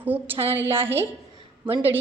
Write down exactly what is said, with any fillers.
खूप छान आलेला आहे मंडळी।